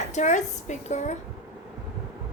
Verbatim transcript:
Third speaker